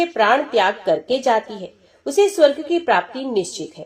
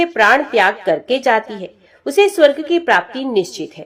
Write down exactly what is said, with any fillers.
प्राण त्याग करके जाती है उसे स्वर्ग की प्राप्ति निश्चित है।